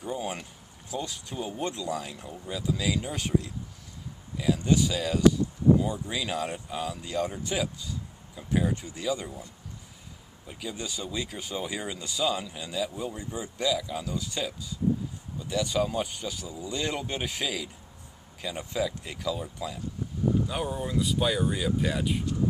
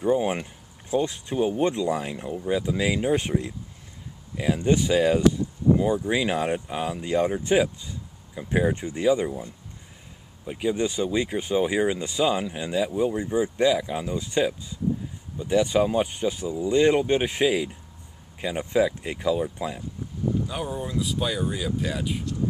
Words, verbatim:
growing close to a wood line over at the main nursery, and this has more green on it on the outer tips compared to the other one. But give this a week or so here in the sun and that will revert back on those tips. But that's how much just a little bit of shade can affect a colored plant. Now we're over in the spirea patch.